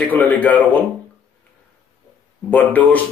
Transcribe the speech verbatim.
particularly Garawan, but those